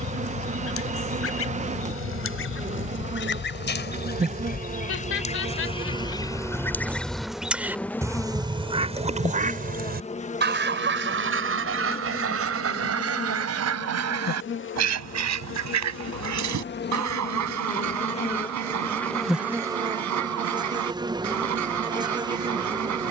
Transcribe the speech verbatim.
(no speech)